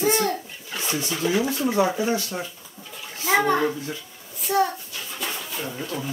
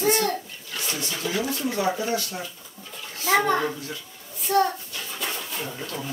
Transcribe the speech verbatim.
Sesi, sesi duyuyor musunuz arkadaşlar? Ne var? Su olabilir. Su. Evet, onu